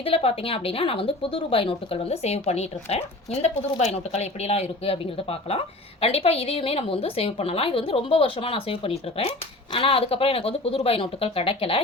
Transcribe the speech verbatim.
இதில் பார்த்தீங்க அப்படின்னா நான் வந்து புது ரூபாய் நோட்டுகள் வந்து சேவ் பண்ணிகிட்டு இருப்பேன். இந்த புது ரூபாய் நோட்டுகள் எப்படிலாம் இருக்குது அப்படிங்கிறத பார்க்கலாம். கண்டிப்பாக இதையுமே நம்ம வந்து சேவ் பண்ணலாம். இது வந்து ரொம்ப வருஷமாக நான் சேவ் பண்ணிகிட்டு இருக்கேன். ஆனால் அதுக்கப்புறம் எனக்கு வந்து புது ரூபாய் நோட்டுகள் கிடைக்கல.